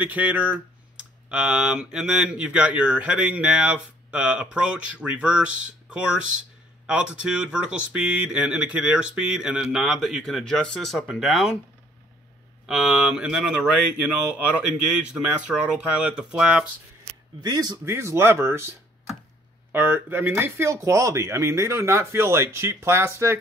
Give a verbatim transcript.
indicator, um, and then you've got your heading, nav, uh, approach, reverse, course, altitude, vertical speed, and indicated airspeed, and a knob that you can adjust this up and down. Um, and then on the right, you know, auto engage the master autopilot, the flaps. These these levers are, I mean, they feel quality. I mean, they do not feel like cheap plastic.